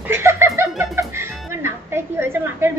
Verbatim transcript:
আমার নাকটা কি হয়েছে, নাকের